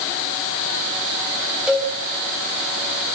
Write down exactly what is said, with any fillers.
(no speech)